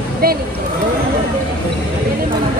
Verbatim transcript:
Benito.